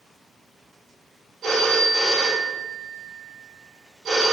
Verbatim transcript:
(no speech)